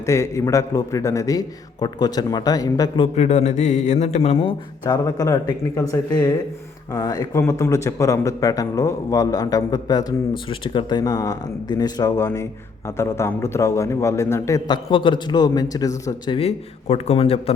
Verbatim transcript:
అయితే ఇమిడాక్లోప్రిడ్ అనేది కొట్టుకోవచ్చు అనమాట. ఇమిడాక్లోప్రిడ్ అనేది ఏంటంటే మనము చాలా రకాల టెక్నికల్స్ అయితే ఎక్కువ మొత్తంలో చెప్పారు అమృత్ ప్యాటర్న్లో వాళ్ళు, అంటే అమృత్ ప్యాటర్న్ సృష్టికర్త అయిన దినేష్ రావు కానీ ఆ తర్వాత అమృత్ రావు కానీ వాళ్ళు ఏంటంటే తక్కువ ఖర్చులో మంచి రిజల్ట్స్ వచ్చేవి కొట్టుకోమని చెప్తాను.